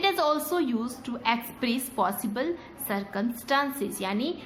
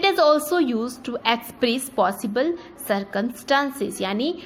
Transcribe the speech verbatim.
It is also used to express possible circumstances, यानी